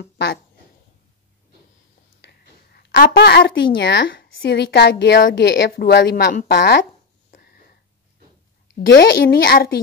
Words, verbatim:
empat. Apa artinya silika gel G F dua lima empat? G ini artinya